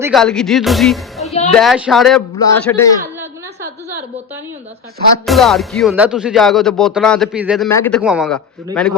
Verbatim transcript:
ਦੀ ਗੱਲ ਕੀਤੀ ਤੁਸੀਂ ਡੈਸ਼ ਸਾਰੇ ਬੁਲਾ ਛੱਡੇ ਲੱਗਣਾ ਸੱਤ ਹਜ਼ਾਰ ਬੋਤਲਾਂ ਨਹੀਂ ਹੁੰਦਾ ਸੱਤ ਹਜ਼ਾਰ ਕੀ ਹੁੰਦਾ ਤੁਸੀਂ ਜਾ ਕੇ ਉੱਥੇ ਬੋਤਲਾਂ ਤੇ ਪੀਜ਼ੇ ਤੇ ਮੈਂ ਕਿੱਥੇ ਖਵਾਵਾਂਗਾ।